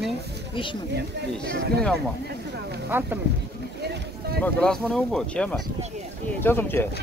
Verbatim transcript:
besh ming. Kichkina yomon. Qancha ming? Bura glasman u bu, chi emas. Chozimchi.